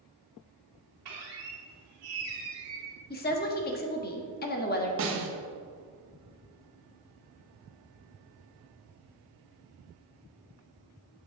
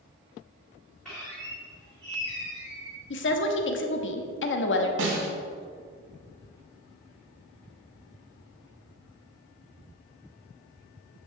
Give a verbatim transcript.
He says what he thinks it will be, and then the weather will change.